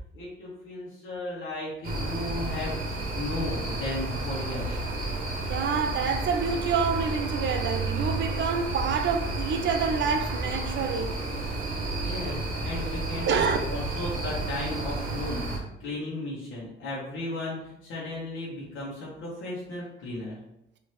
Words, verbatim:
It feels uh, like you have known them for years. Yeah, that's the beauty of living together. You become part of each other's lives naturally. Yes, and weekend is also the time of room cleaning mission. Everyone suddenly becomes a professional cleaner.